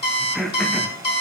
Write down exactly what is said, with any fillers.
(no speech)